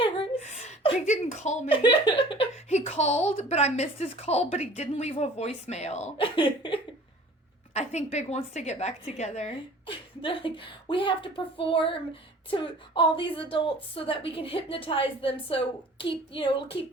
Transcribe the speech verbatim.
He didn't call me. He called, but I missed his call, but he didn't leave a voicemail. I think Big wants to get back together. They're like, we have to perform to all these adults so that we can hypnotize them, so keep, you know, it'll keep